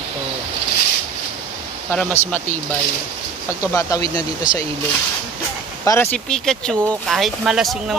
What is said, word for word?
So, para mas matibay pag tumatawid na dito sa ilog. Para si Pikachu, kahit malasing ng